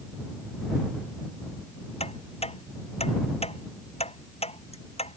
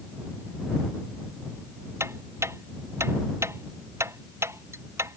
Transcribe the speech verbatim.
(no speech)